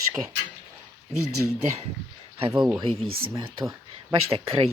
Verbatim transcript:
відійде. Хай вологи візьме, а то, бачите, краї